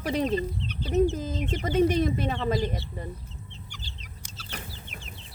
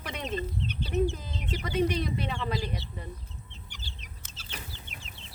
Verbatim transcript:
Pudingding. Pudingding. Si Pudingding yung pinakamaliit doon.